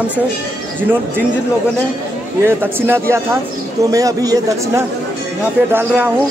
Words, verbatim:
से जिन्होंने जिन जिन लोगों ने ये दक्षिणा दिया था, तो मैं अभी ये दक्षिणा यहाँ पे डाल रहा हूँ।